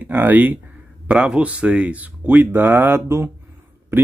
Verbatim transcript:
aí para vocês. Cuidado.